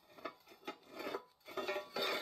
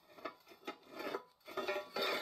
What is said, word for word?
(no speech)